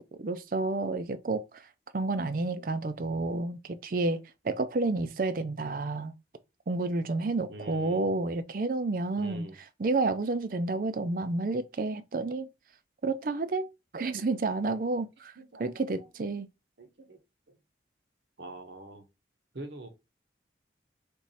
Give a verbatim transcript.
로서 이게 꼭 그런 건 아니니까 너도 이렇게 뒤에 백업 플랜이 있어야 된다. 공부를 좀 해 음. 놓고 이렇게 해 놓으면 음. 네가 야구 선수 된다고 해도 엄마 안 말릴게 했더니 그렇다 하대. 그래서 이제 안 하고 그렇게 됐지. 아, 그래도